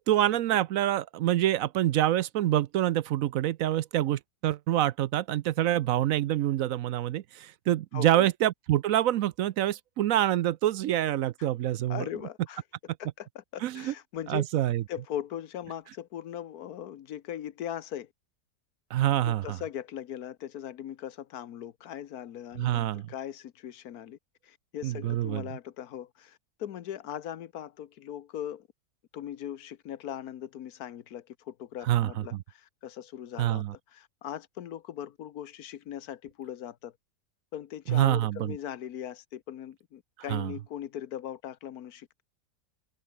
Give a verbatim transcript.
तो आनंद आहे आपल्याला म्हणजे आपण ज्यावेळेस पण बघतो ना त्या फोटोकडे, त्यावेळेस त्या गोष्टी सर्व आठवतात आणि त्या सगळ्या भावना एकदम येऊन जातात मनामध्ये. तर हो का? ज्यावेळेस त्या फोटोला पण बघतो ना, त्यावेळेस पुन्हा आनंद तोच यायला लागतो आपल्यासमोर. अरे वाह! म्हणजे असं आहे त्या ते. फोटोच्या मागचं पूर्ण अ, जे काही इतिहास आहे, हां, तो हां, हां. कसा घेतला गेला, त्याच्यासाठी मी कसा थांबलो, काय झालं आणि नंतर हां. काय सिच्युएशन आली, हे सगळं बरोबर तुम्हाला आहे. आठवतं. हो. तर म्हणजे आज आम्ही पाहतो, की लोकं तुम्ही जो शिकण्यातला आनंद तुम्ही सांगितला, की हां, हां, फोटोग्राफीमधला हां. कसा सुरू झाला हां, होता. आज पण लोकं भरपूर गोष्टी शिकण्यासाठी पुढे जातात. पण त्याची हां, आवड हां. कमी बरोबर. झालेली असते. पण काहींनी हां. कोणीतरी दबाव टाकला म्हणून शिकतात.